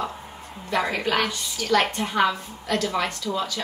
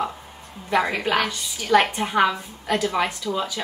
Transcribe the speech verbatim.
very blessed, yeah. like to have a device to watch it